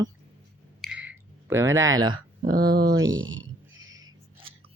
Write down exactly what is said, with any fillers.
เปิดไม่ได้เหรอเอ้ย